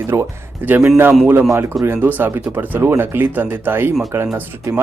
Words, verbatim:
ಇದ್ರು. ಜಮೀನಿನ ಮೂಲ ಮಾಲೀಕರು ಎಂದು ಸಾಬೀತುಪಡಿಸಲು ನಕಲಿ ತಂದೆ ತಾಯಿ ಮಕ್ಕಳನ್ನ ಸೃಷ್ಟಿ